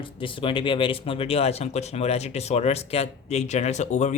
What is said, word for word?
This is going to be a very small video. आज हम कुछ हेमोरेजिक डिसऑर्डर्स का एक जनरल से ओवरव्यू